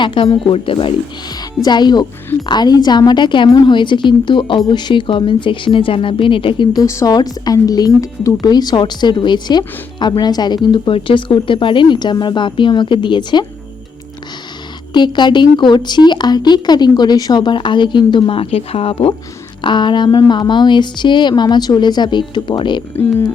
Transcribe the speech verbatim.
ন্যাকামো করতে পারি। যাই হোক, আর এই জামাটা কেমন হয়েছে কিন্তু অবশ্যই কমেন্ট সেকশনে জানাবেন। এটা কিন্তু শর্টস অ্যান্ড লিঙ্ক দুটোই শর্টসে রয়েছে, আপনারা চাইলে কিন্তু পারচেস করতে পারেন। এটা আমার বাপি আমাকে দিয়েছে। কেক কাটিং করছি, আর কেক কাটিং করে সবার আগে কিন্তু মাকে খাওয়াবো। আর আমার মামাও এসছে, মামা চলে যাবে একটু পরে।